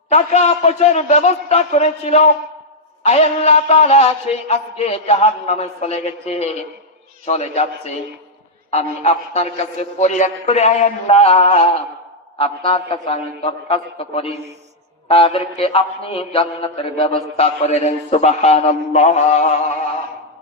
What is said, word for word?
টাকা পয়সার ব্যবস্থা করেছিল, আয় আল্লাহ তাআলা সেই আজকে জাহান্নামে চলে গেছে, চলে যাচ্ছে। আমি আপনার কাছে পরিত্যাগ করে আয় আল্লাহ আপনার কাছে আমি দরখাস্ত করি, তাদেরকে আপনি জান্নাতের ব্যবস্থা করে দেন। সুবহানাল্লাহ।